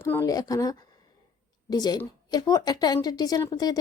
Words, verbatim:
নলি এখানে ডিজাইন। এরপর একটা অ্যাংকেল ডিজাইন আপনাদেরকে